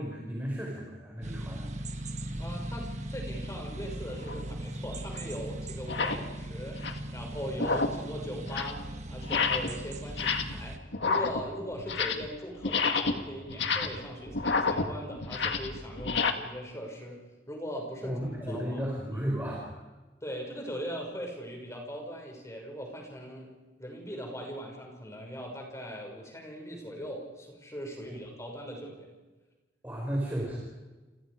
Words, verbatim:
里面里面是什么呀？那个船？啊，它最近上瑞士的这个船没错，上面有几个舞蹈老师，然后有很多酒吧，而且还有一些观景台。如果如果是酒店住客的话，可以免费上去参观的，而且可以享用到这些设施。如果不是住客的话，应该很贵吧？对，这个酒店会属于比较高端一些。如果换成人民币的话，一晚上可能要大概五千人民币左右，是属于比较高端的酒店。哇，那确实。